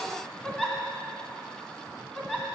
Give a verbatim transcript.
(no speech)